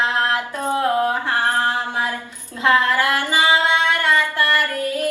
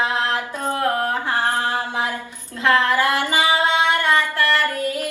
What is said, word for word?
तो हमार घराना